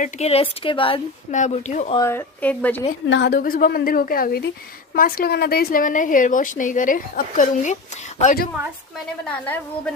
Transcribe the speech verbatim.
के रेस्ट के बाद मैं अब उठी हूँ और एक बज गए। नहा धो के सुबह मंदिर होके आ गई थी। मास्क लगाना था इसलिए मैंने हेयर वॉश नहीं करे, अब करूँगी। और जो मास्क मैंने बनाना है वो बना